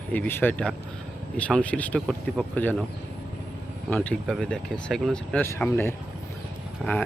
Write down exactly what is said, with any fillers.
এই বিষয়টা এই সংশ্লিষ্ট কর্তৃপক্ষ যেন ঠিকভাবে দেখে। সাইক্লোন সেন্টারের সামনে